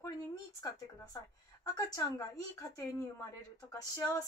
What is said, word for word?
これにに使ってください。赤ちゃんがいい家庭に生まれるとか幸せ